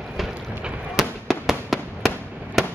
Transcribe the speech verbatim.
(no speech)